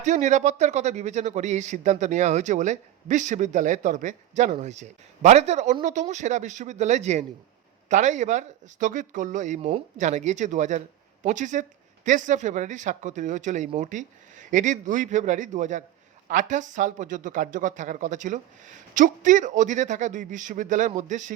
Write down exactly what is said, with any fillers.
জাতীয় নিরাপত্তার কথা বিবেচনা করে এই সিদ্ধান্ত নেওয়া হয়েছে বলে বিশ্ববিদ্যালয়ের তরফে জানানো হয়েছে। ভারতের অন্যতম সেরা বিশ্ববিদ্যালয় জেএনইউ, তারাই এবার স্থগিত করলো এই মৌ। জানা গিয়েছে দু হাজার পঁচিশের তেসরা ফেব্রুয়ারি স্বাক্ষর তৈরি হয়েছিল এই মৌটি। এটি দুই ফেব্রুয়ারি দু হাজার আঠাশ সাল পর্যন্ত কার্যকর থাকার কথা ছিল। চুক্তির অধীনে থাকা দুই বিশ্ববিদ্যালয়ের মধ্যে